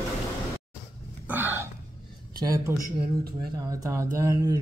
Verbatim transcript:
C'è poi uscita lui, tu, ta ta ta.